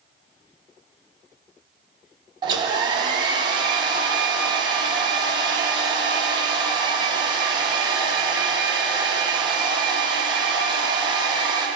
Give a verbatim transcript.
(no speech)